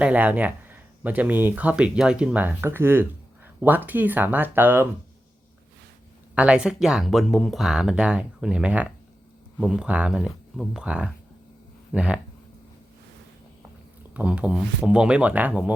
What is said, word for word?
ได้แล้วเนี่ยมันจะมีข้อปลีกย่อยขึ้นมาก็คือวรรคที่สามารถเติมอะไรสักอย่างบนมุมขวามันได้คุณเห็นไหมฮะมุมขวามันเนี่ยมุมขวานะฮะผมผมผมวงไม่หมดนะผม